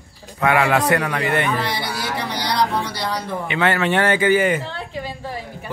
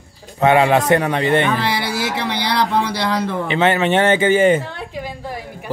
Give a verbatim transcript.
Para la cena navideña. Mañana es qué día es?